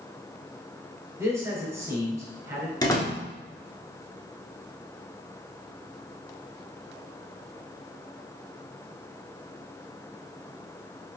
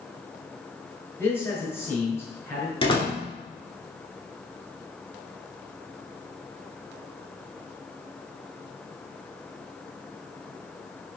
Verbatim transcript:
This, as it seems, had an end.